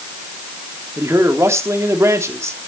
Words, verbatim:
But he heard a rustling in the branches,